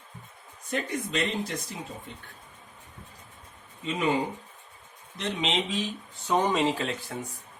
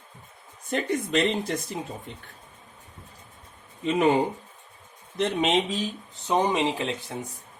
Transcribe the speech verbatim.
Set is very interesting topic. You know, there may be so many collections